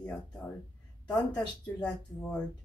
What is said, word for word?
fiatal tantestület volt,